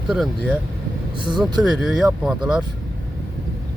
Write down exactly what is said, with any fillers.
yaptırın diye. Sızıntı veriyor, yapmadılar.